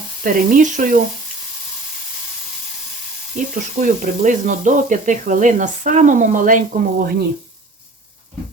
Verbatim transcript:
перемішую і тушкую приблизно до п'яти хвилин на самому маленькому вогні.